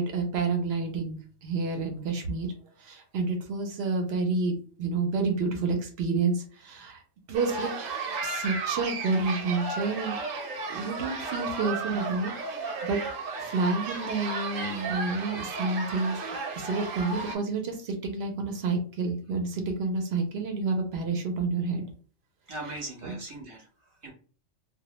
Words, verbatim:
uh, paragliding here in Kashmir, and it was a very, you know, very beautiful experience. It was like such a good adventure, and you don't feel fearful at all. But flying in the air and you know, seeing things so openly because you're just sitting like on a cycle. You're sitting on a cycle and you have a parachute on your head. Amazing. I have seen that. Yeah.